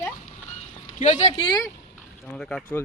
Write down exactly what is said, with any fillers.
কি হয়েছে কি আমাদের কাজ চলছে